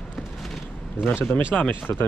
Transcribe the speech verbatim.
Znaczy domyślamy się, co to